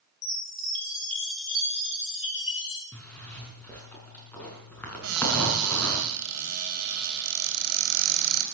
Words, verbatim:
(no speech)